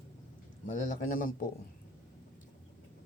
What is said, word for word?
Malalaki naman po.